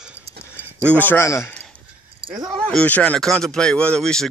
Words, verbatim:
We was trying to, we was trying to contemplate whether we should